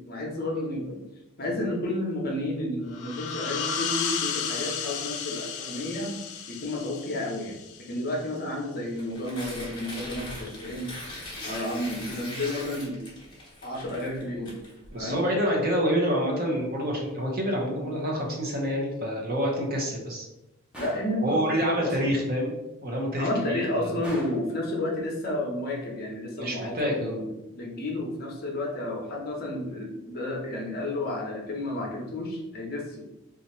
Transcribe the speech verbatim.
وعايز اقول لك، بحيث ان كل المغنيين اللي ما نزلش اغاني كتير دي الحياه بتحاول انها تبقى اغنيه يكون متعوب فيها قوي يعني. لكن دلوقتي مثلا عامل زي موضوع المهرجان الموضوع مثلا عشر الاف مليون. بس هو بعيدا عن كده، وإمينيم عامة برضه عشان هو كبر عامة، برضه عنده خمسين سنة يعني، فاللي هو وقت مكسل بس. لا إمينيم وهو اوريدي عمل تاريخ، فاهم؟ ولا عمل تاريخ عمل تاريخ كبير ف اصلا، وفي نفس الوقت لسه مواكب يعني، لسه مش معروف محتاج اه لل- للجيل. وفي نفس الوقت لو حد مثلا ب- يعني قال له على كلمه ما عجبتوش هيدسه.